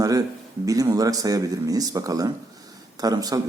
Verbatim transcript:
Bunları bilim olarak sayabilir miyiz? Bakalım. Tarımsal